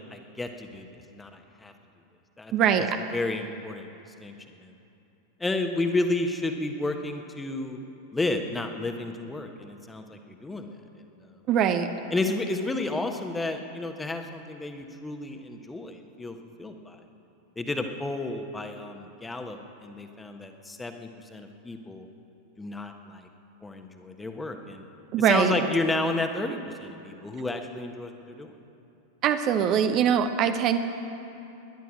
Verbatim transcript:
I get to do this, not I have to do this. That's Right, that's a I very important distinction, and and we really should be working to live, not living to work, and it sounds like you're doing that, and, um, and it's re right. it's really awesome that, you know, to have something that you truly enjoy and feel fulfilled by. They did a poll by, um, Gallup, and they found that seventy percent of people do not like or enjoy their work, and it sounds like Right. you're now in that thirty percent of people who actually enjoys what they're doing. Absolutely, you know, I tend